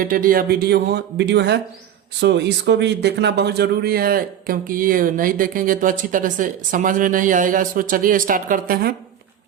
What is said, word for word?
Related यह video हो video है। सो इसको भी देखना बहुत ज़रूरी है, क्योंकि ये नहीं देखेंगे तो अच्छी तरह से समझ में नहीं आएगा। सो चलिए स्टार्ट करते हैं।